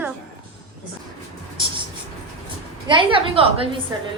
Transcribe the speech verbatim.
guys आम्ही goggle विसरलेलो